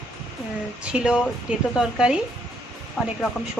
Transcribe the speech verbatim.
ছিল তেতো তরকারি, অনেক রকম